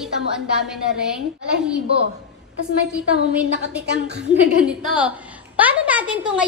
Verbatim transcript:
Kita mo ang dami na ring balahibo. Tapos makikita mo may nakatikang kang na ganito. Paano natin ito ngayon?